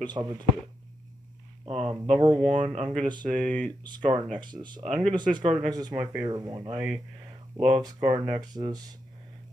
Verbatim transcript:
Let's hop into it. Um, number one, I'm gonna say Scarlet Nexus. I'm gonna say Scarlet Nexus is my favorite one. I love Scarlet Nexus.